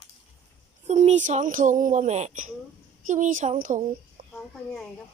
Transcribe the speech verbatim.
คือมีสองถุงบ่แม่คือมีสองถุงของพ่อใหญ่กับ